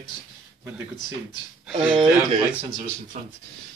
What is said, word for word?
when they could see it. Uh, they okay. have light sensors in front.